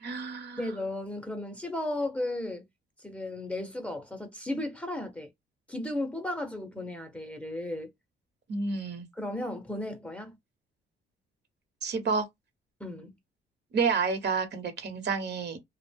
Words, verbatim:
근데 너는 그러면 십억을 지금 낼 수가 없어서 집을 팔아야 돼. 기둥을 뽑아가지고 보내야 돼, 얘를. 음, 그러면 보낼 거야? 십억. 응, 내 아이가 근데 굉장히